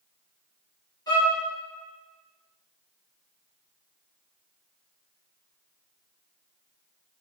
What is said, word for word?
(no speech)